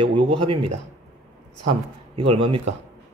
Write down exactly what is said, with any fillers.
요거 합입니다. 삼. 이거 얼마입니까?